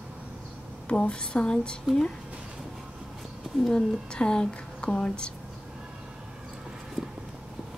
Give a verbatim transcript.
both sides here. I'm gonna tag cards.